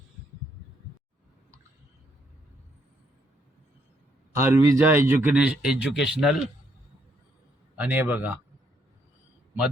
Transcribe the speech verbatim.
आर्विजा एज्युकेश educational आणि हे बघा